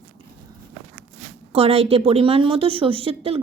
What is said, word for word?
কড়াইতে পরিমাণ মতো সর্ষের তেল